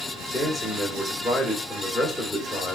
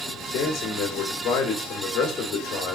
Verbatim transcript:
dancing men were divided from the rest of the tribe